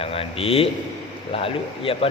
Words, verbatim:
Jangan di lalu ya pada